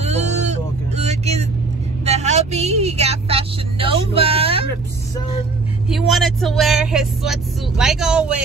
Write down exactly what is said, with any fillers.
Ooh, look at the hubby. He got Fashion Nova. Fashion Nova strips, son. He wanted to wear his sweatsuit like always.